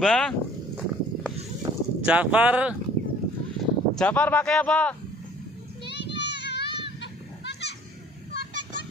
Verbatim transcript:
Ba? Jafar. Jafar pakai apa?